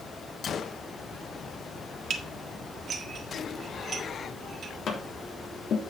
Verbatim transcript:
(no speech)